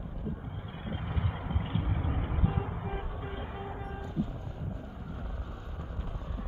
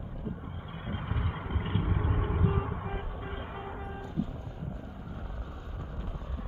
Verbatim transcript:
(no speech)